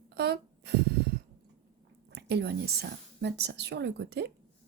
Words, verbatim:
Hop, éloigner ça, mettre ça sur le côté.